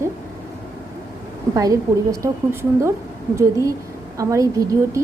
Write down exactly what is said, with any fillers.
বাইরের পরিবেশটাও খুব সুন্দর। যদি আমার এই ভিডিওটি